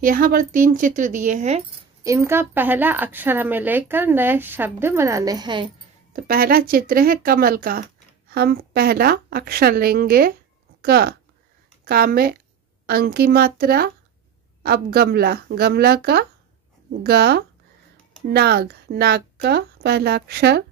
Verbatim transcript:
यहाँ पर तीन चित्र दिए हैं, इनका पहला अक्षर हमें लेकर नए शब्द बनाने हैं। तो पहला चित्र है कमल का, हम पहला अक्षर लेंगे क, का में अंक की मात्रा। अब गमला, गमला का ग, नाग, नाग का पहला अक्षर